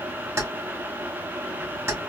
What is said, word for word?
(no speech)